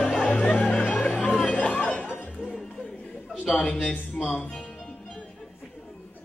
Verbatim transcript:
Starting next month,